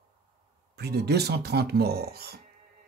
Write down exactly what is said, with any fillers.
Plus de deux cent trente morts.